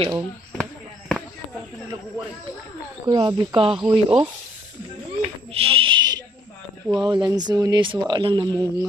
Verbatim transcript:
Oh. Grabe kahoy, oh. Shhh. Wow, lanzones. Walang namunga.